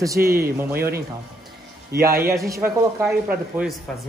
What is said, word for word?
de某某oriental. E aí a gente vai colocar aí para depois fazer